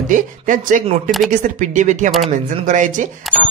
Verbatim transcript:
then check notification PDF एठी आपण mention कराई छी